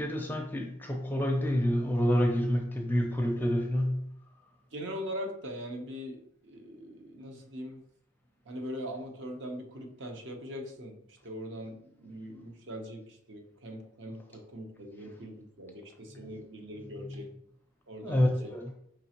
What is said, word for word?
de sanki çok kolay değil oralara girmek de büyük kulüplere falan. Genel olarak da yani bir e, nasıl diyeyim, hani böyle amatörden bir kulüpten şey yapacaksın, işte oradan yükselecek, işte hem hem takım yükselecek hem kulüp yükselecek, işte seni birileri görecek, oradan Evet. gidecek.